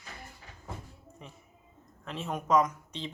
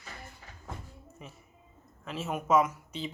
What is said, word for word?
นี่อันนี้ของปลอมตี